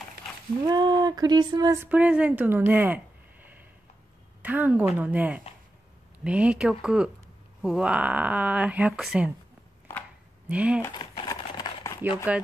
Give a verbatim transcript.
うわー、クリスマスプレゼントのね、単語のね、名曲。うわー、ひゃくせん。ね。よかった。